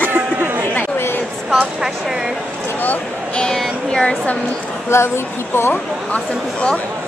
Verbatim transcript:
It's called Treasure Table, and here are some lovely people, awesome people.